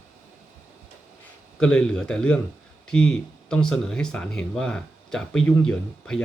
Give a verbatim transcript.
ก็เลยเหลือแต่เรื่องที่ต้องเสนอให้ศาลเห็นว่าจะไปยุ่งเหยิงพยาน